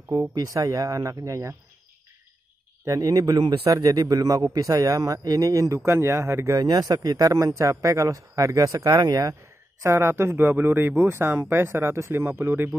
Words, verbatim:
aku pisah ya anaknya ya. Dan ini belum besar jadi belum aku pisah ya. Ini indukan ya, harganya sekitar mencapai kalau harga sekarang ya seratus dua puluh ribu sampai seratus lima puluh ribu.